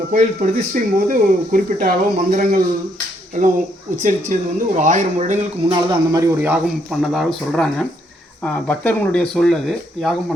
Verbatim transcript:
கோயில் பிரதிஷ்டையும் போது குறிப்பிட்ட அளவு மந்திரங்கள் எல்லாம் உச்சரித்தது வந்து ஒரு ஆயிரம் வருடங்களுக்கு முன்னால் தான் அந்த மாதிரி ஒரு யாகம் பண்ணதாக சொல்கிறாங்க. பக்தர்களுடைய சொல் அது. யாகம்